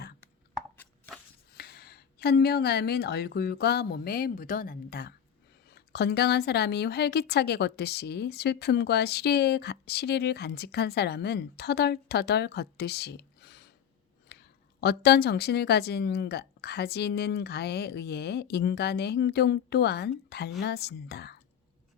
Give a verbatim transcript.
현명함은 얼굴과 몸에 묻어난다. 건강한 사람이 활기차게 걷듯이 슬픔과 시리의, 시리를 간직한 사람은 터덜터덜 걷듯이 어떤 정신을 가진가, 가지는가에 의해 인간의 행동 또한 달라진다.